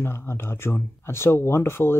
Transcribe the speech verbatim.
and Arjun. And so wonderful